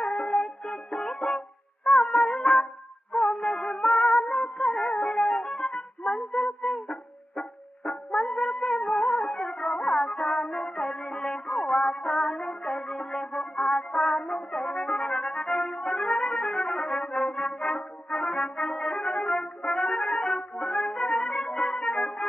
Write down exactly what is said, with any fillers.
(no speech)